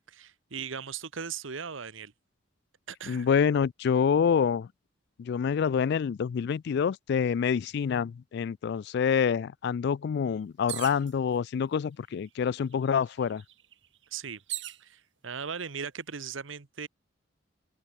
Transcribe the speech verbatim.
Y digamos, ¿tú qué has estudiado, Daniel? Bueno, yo, yo me gradué en el dos mil veintidós de medicina, entonces ando como ahorrando, haciendo cosas porque quiero hacer un posgrado afuera. Sí. Ah, vale, mira que precisamente